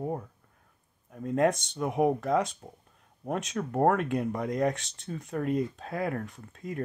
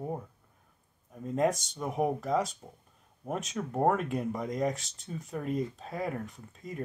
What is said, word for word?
for. I mean, that's the whole gospel. Once you're born again by the Acts two thirty-eight pattern from Peter,